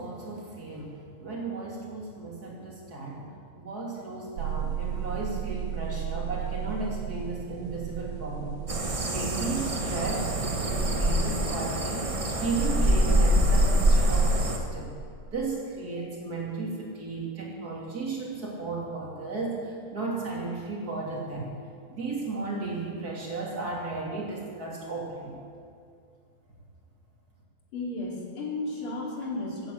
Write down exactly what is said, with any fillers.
also fail. When voice tools misunderstand, work slows down, employees feel pressure but cannot explain this invisible problem. They feel stress, increases quality, even blame themselves instead of the system. This creates mental fatigue. Technology should support workers, not silently burden them. These small daily pressures are rarely discussed openly. Yes, in shops and restaurants.